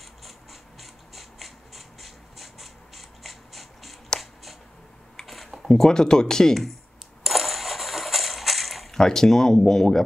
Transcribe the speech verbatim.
Enquanto eu tô aqui, aqui não é um bom lugar